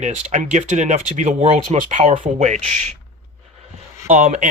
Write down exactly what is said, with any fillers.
I'm gifted enough to be the world's most powerful witch. Um, and